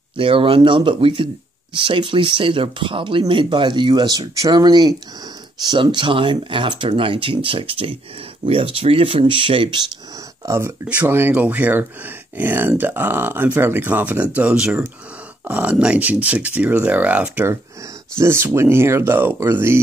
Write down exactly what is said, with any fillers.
They are unknown, but we could safely say they're probably made by the U S or Germany sometime after nineteen sixty. We have three different shapes of triangle here, and uh, I'm fairly confident those are uh, nineteen sixty or thereafter. This one here, though, or the